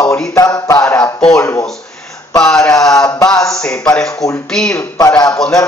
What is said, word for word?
Ahorita para polvos, para base, para esculpir, para poner